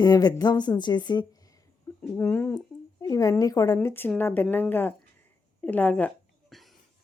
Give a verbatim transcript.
విధ్వంసం చేసి ఇవన్నీ కూడా చిన్న భిన్నంగా ఇలాగా